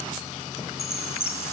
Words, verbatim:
(no speech)